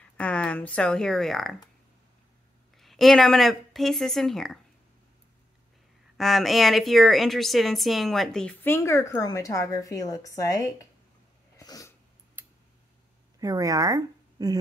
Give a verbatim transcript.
Um, so here we are. And I'm going to paste this in here. Um, and if you're interested in seeing what the finger chromatography looks like, here we are.